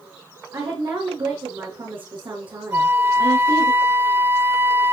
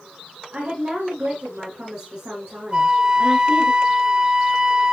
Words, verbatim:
I had now neglected my promise for some time, and I feared